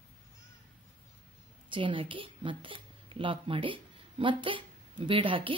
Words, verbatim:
chain ಹಾಕಿ ಮತ್ತೆ lock ಮಾಡಿ ಮತ್ತೆ ಬೀಡ್ ಹಾಕಿ